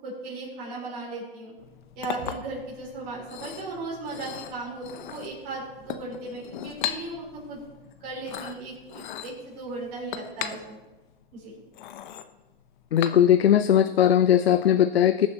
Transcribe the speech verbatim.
खुद के लिए खाना बना लेती हूँ या फिर घर की जो सफा सफाई जो रोज़मर्रा के काम होते हैं वो एक आध दो घंटे में क्योंकि अकेली हूँ तो खुद कर लेती हूँ। एक एक से दो घंटा ही लगता है उसमें। जी। बिल्कुल, देखिए मैं समझ पा रहा हूँ जैसा आपने बताया कि